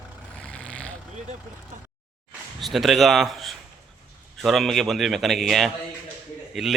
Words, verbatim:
ಸ್ನೇಹಿತರೆ, ಈಗ ಶೋರೂಮಿಗೆ ಬಂದ್ವಿ ಮೆಕ್ಯಾನಿಕ್ಕಿಗೆ. ಇಲ್ಲಿ